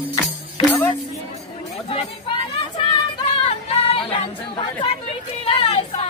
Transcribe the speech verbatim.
Awas.